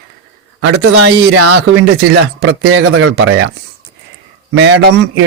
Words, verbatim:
അടുത്തതായി രാഹുവിൻ്റെ ചില പ്രത്യേകതകൾ പറയാം. മേടം